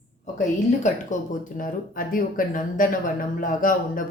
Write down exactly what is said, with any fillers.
ఒక ఇల్లు కట్టుకోబోతున్నారు. అది ఒక నందనవనం లాగా ఉండబోతుంది.